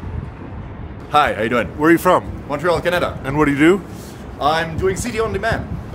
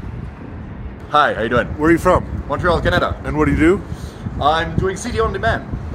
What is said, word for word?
Hi, how you doing? Where are you from? Montreal, Canada. And what do you do? I'm doing C D on demand.